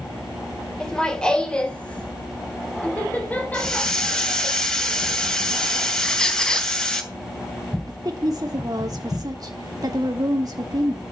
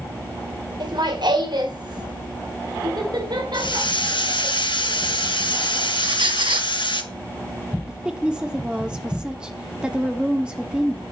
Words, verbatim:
It's my anus. Thick uses of walls were such that there were rooms within.